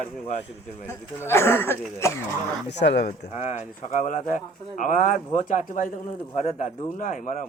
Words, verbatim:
বিশাল ব্যাপার। হ্যাঁ সকালবেলাতে আমার ভোর চারটে বাজে তখন ঘরের দাদু নাই মানে